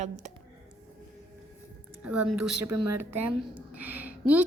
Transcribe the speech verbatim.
अब हम दूसरे पे मरते हैं। नीचे